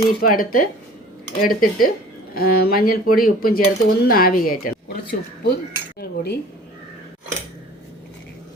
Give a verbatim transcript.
ഇനിയിപ്പോൾ അടുത്ത് എടുത്തിട്ട് മഞ്ഞൾപ്പൊടി ഉപ്പും ചേർത്ത് ഒന്ന് ആവി കയറ്റണം. കുറച്ച് ഉപ്പ് പൊടി